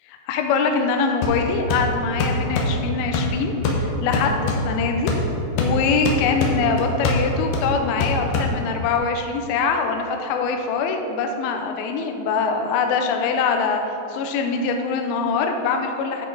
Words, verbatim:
أحب أقول لك إن أنا موبايلي قعد معايا من عشرين عشرين لحد السنة دي، وكان بطاريته بتقعد معايا أكتر من أربعة وعشرين ساعة وأنا فاتحة واي-فاي باسمع أغاني، ب قاعدة شغالة على social media طول النهار، باعمل كل حاجة.